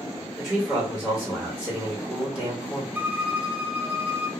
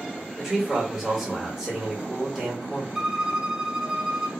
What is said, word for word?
The tree frog was also out, sitting in a cool, damp corner.